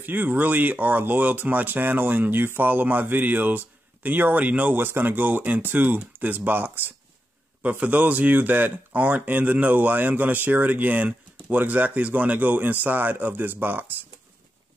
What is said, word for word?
If you really are loyal to my channel and you follow my videos, then you already know what's going to go into this box. But for those of you that aren't in the know, I am going to share it again, what exactly is going to go inside of this box.